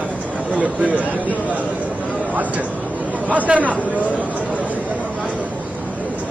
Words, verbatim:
master master